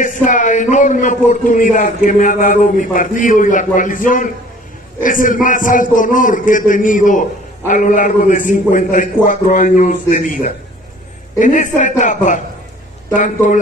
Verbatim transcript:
Esta enorme oportunidad que me ha dado mi partido y la coalición es el más alto honor que he tenido a lo largo de cincuenta y cuatro años de vida. En esta etapa, tanto